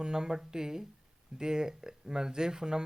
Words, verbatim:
phone নাম্বারটি দিয়ে মানে যেই ফোন নাম্বার